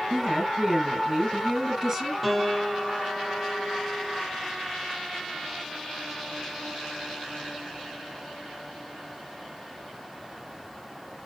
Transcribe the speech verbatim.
He had preeminently the yield of the circle.